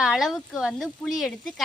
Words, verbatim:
அளவுக்கு வந்து புளி எடுத்து